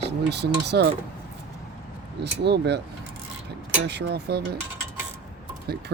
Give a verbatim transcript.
Just loosen this up just a little bit. Take the pressure off of it. Take